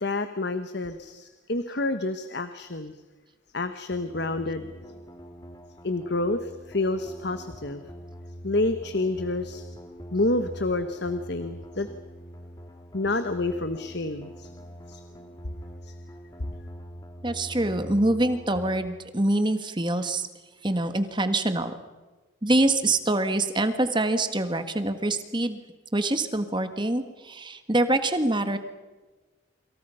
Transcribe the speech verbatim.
That mindset encourages action. Action grounded in growth feels positive. Late changers move towards something that not away from shame. That's true. Moving toward meaning feels, you know, intentional. These stories emphasize direction over speed, which is comforting. Direction matter